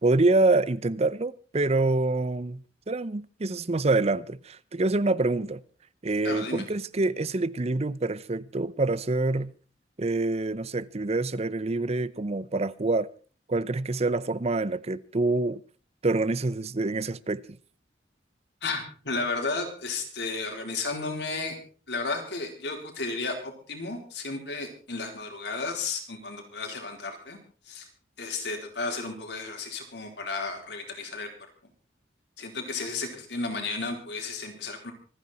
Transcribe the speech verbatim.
Podría intentarlo, pero será quizás más adelante. Te quiero hacer una pregunta. Claro, Eh, ¿cuál dime. crees que es el equilibrio perfecto para hacer, eh, no sé, actividades al aire libre como para jugar? ¿Cuál crees que sea la forma en la que tú te organizas desde- en ese aspecto? La verdad, este, organizándome, la verdad es que yo consideraría óptimo siempre en las madrugadas, en cuando puedas levantarte, este, tratar de hacer un poco de ejercicio como para revitalizar el cuerpo. Siento que si haces ejercicio en la mañana, puedes este, empezar con